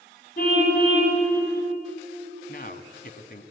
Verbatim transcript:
Now, if you think